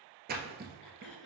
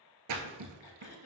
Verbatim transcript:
(no speech)